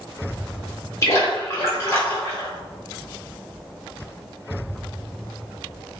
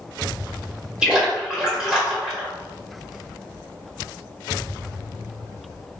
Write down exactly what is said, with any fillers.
(no speech)